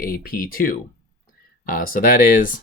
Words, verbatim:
a P two. Uh, so that is